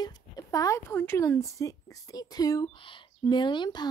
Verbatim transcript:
five hundred sixty-two million pounds